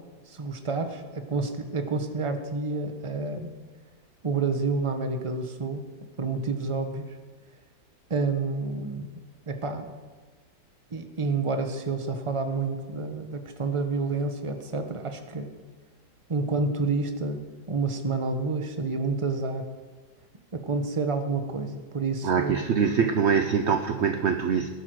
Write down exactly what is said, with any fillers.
se gostares, aconselhar-te-ia uh, o Brasil na América do Sul, por motivos óbvios. Um, epá, e, e embora se ouça falar muito da, da questão da violência, etcétera, acho que, enquanto turista, uma semana ou duas seria muito azar acontecer alguma coisa. Por isso... Ah, que isto podia dizer que não é assim tão frequente quanto isso.